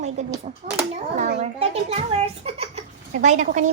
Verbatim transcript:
Oh my goodness. Oh, oh no. Flower. thirteen flowers. Nagbayad ako kanina.